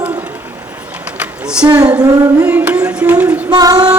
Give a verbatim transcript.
చదువు